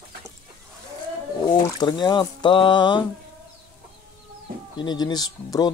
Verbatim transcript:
Oh, ternyata ini jenis brown